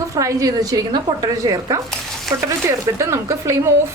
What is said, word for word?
Fry ചെയ്ത് വെച്ചിരിക്കുന്ന potato ചേർക്കാം. പൊട്ടറ്റോ ചേർത്തിട്ട് നമുക്ക് ഫ്ലെയിം ഓഫ്